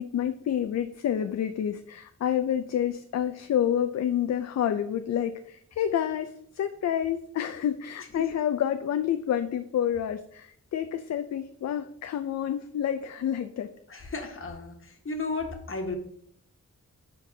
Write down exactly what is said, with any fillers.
my favorite celebrities. I will just uh, show up in the Hollywood like, hey guys, surprise! I have got only twenty-four hours. Take a selfie. Wow, come on, like like that. Uh, you know what? I will